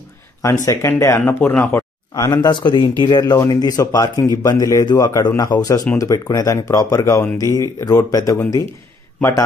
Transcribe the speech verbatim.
And second day Annapurna hotel. ఆనందాస్ కొద్ది interior లో ఉంది, సో పార్కింగ్ ఇబ్బంది లేదు. అక్కడ ఉన్న హౌసెస్ ముందు పెట్టుకునే దానికి ప్రాపర్ గా ఉంది, రోడ్ పెద్దగా ఉంది. బట్